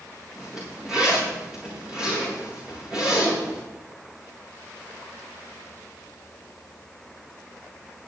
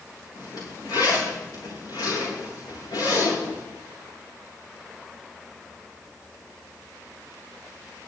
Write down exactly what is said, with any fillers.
(no speech)